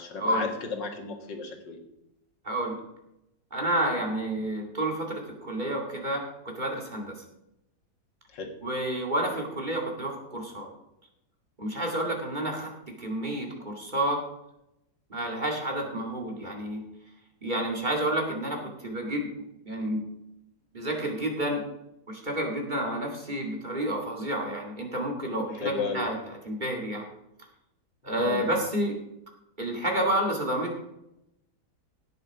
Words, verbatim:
عشان ابقى هاقول عارف لك، كده معاك الموقف هيبقى شكله إيه. هاقول لك، أنا يعني طول فترة الكلية وكده كنت بادرس هندسة، حلو. و وأنا في الكلية كنت باخد كورسات، ومش عايز أقول لك إن أنا خدت كمية كورسات ما لهاش عدد مهول، يعني يعني مش عايز أقول لك إن أنا كنت باجيب يعني باذاكر جدًا واشتغل جدًا على نفسي بطريقة فظيعة، يعني أنت ممكن لو قُلت لك حلو أنت أوي. هت هتنبهر يعني. آآ إمم. بس الحاجة بقى اللي صدمتني